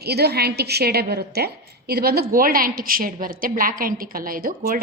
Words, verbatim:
ಇದು ಆಂಟಿಕ್ ಶೇಡೇ ಬರುತ್ತೆ. ಇದು ಬಂದು ಗೋಲ್ಡ್ ಆಂಟಿಕ್ ಶೇಡ್ ಬರುತ್ತೆ, ಬ್ಲ್ಯಾಕ್ ಆಂಟಿಕ್ ಅಲ್ಲ, ಇದು ಗೋಲ್ಡ್